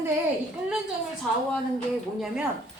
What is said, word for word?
근데 이 끓는 점을 좌우하는 게 뭐냐면